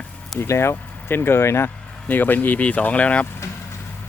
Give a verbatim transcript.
อีกแล้วเช่นเคยนะนี่ก็เป็น อี พี สองแล้วนะครับ